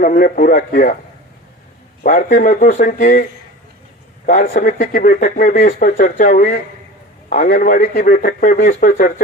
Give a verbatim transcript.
हमने पूरा किया। भारतीय मजदूर संघ की कार्य समिति की बैठक में भी इस पर चर्चा हुई, आंगनवाड़ी की बैठक में भी इस पर चर्चा